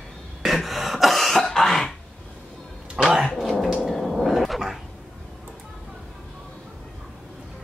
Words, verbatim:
Ôi.